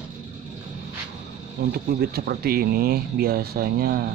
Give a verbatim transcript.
Untuk bibit seperti ini biasanya